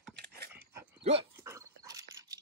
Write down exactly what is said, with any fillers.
Good.